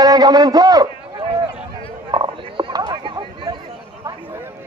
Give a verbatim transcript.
గమనించు.